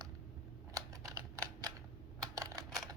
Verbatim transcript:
(no speech)